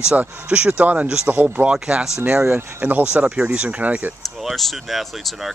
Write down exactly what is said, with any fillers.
So just your thought on just the whole broadcast scenario and, and the whole setup here at Eastern Connecticut. Well, our student athletes in our